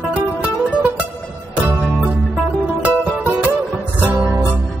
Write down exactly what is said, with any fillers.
(no speech)